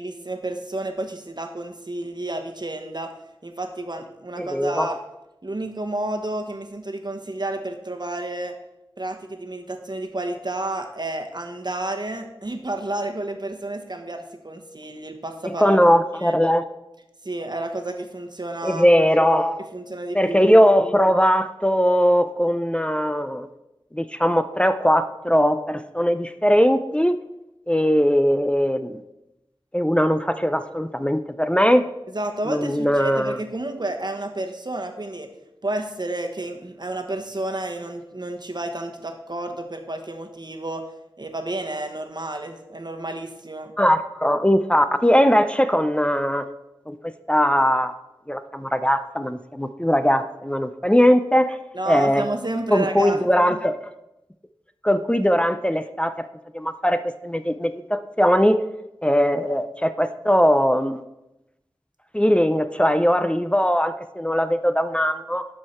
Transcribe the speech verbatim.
bellissime persone, poi ci si dà consigli a vicenda. Infatti una È cosa, vero. l'unico modo che mi sento di consigliare per trovare pratiche di meditazione di qualità è andare e parlare con le persone e scambiarsi consigli, il E passaparola. conoscerle. Sì, è la cosa che È funziona, che vero, funziona di perché più. io ho provato con, eh, diciamo, tre o quattro persone differenti e, e una non faceva assolutamente per me, Esatto, a volte non, succede perché comunque è una persona, quindi può essere che è una persona e non, non ci vai tanto d'accordo per qualche motivo e va bene, è normale, è normalissimo. ecco, infatti, e invece con, eh, con questa, io la chiamo ragazza, ma non siamo più ragazze, ma non fa niente, No, siamo eh, sempre con cui ragazze. durante, con cui durante l'estate appunto andiamo a fare queste med- meditazioni, eh, c'è questo mm, feeling, cioè io arrivo, anche se non la vedo da un anno,